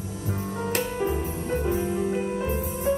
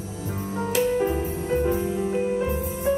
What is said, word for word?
(no speech)